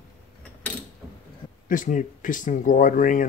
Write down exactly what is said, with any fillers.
This new piston glide ring